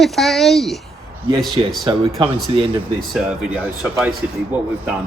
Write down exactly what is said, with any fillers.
Hey, fatty. Yes, yes. So we're coming to the end of this uh, video. So basically what we've done